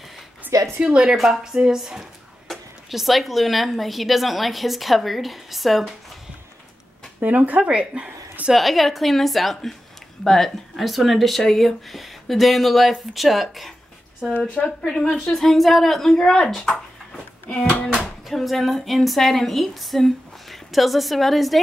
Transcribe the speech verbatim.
He's got two litter boxes, just like Luna, but he doesn't like his covered, so they don't cover it. So I gotta clean this out, but I just wanted to show you the day in the life of Chuck. So Chuck pretty much just hangs out out in the garage and comes in inside and eats and tells us about his day.